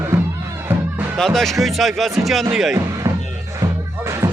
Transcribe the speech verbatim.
Dadaşköy sayfası canlı yayın.